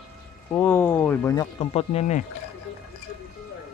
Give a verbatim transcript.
Oh, banyak tempatnya nih.